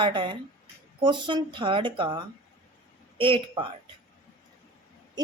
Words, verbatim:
Part है question third का eight part.